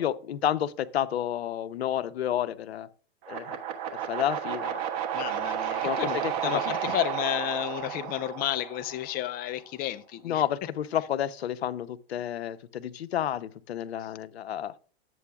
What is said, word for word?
Io intanto ho aspettato un ora, due ore per per per fare la firma. Mamma mia, che No, poi non queste che potevano no farti fare una una firma normale come si faceva ai vecchi tempi, No, dici. perché purtroppo adesso le fanno tutte tutte digitali, tutte nella nella